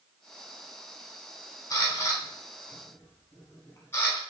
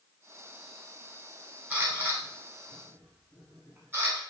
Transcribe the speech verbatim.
(no speech)